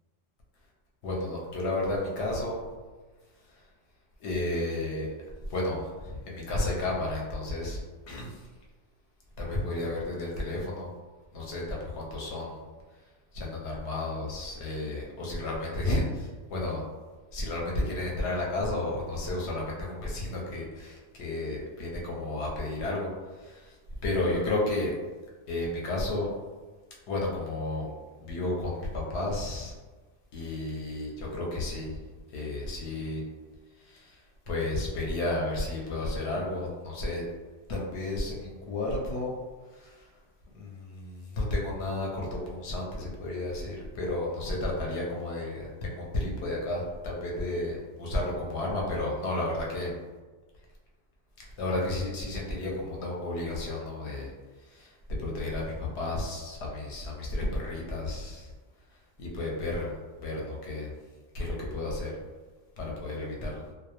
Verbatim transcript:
Bueno, no, yo la verdad en mi caso, eh, bueno, en mi casa hay cámara, entonces tal vez podría ver desde el teléfono, no sé tal vez cuántos son, si andan armados, eh, o si realmente, bueno, si realmente quieren entrar a la casa o no sé, o solamente es un vecino que, que viene como a pedir algo. Pero yo creo que eh, en mi caso, bueno, como vivo con mis papás y yo creo que sí, eh, sí, pues vería a ver si puedo hacer algo, no sé, tal vez en mi cuarto. Mm, No tengo nada cortopunzante, se podría decir, pero no sé, trataría como de. Tengo un trípode acá, tal vez de usarlo como arma, pero no, la verdad que. La verdad que sí, sí sentiría como una obligación, ¿no? De, de proteger a mis papás, a mis, a mis tres perritas y pues ver, ver, ¿no? qué, qué es lo que puedo hacer para poder evitarlo.